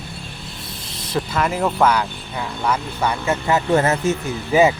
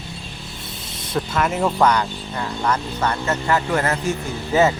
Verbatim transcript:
สุดท้ายนี้ก็ฝากร้านอีสานชัดๆด้วยนะที่สี่แยก